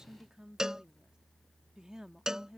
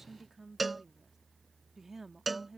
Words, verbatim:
become valueless. To him, all his